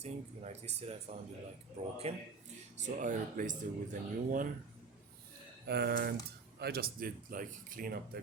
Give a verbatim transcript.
thing. When I tested, I found it like broken, so I replaced it with a new one, and I just did like clean up the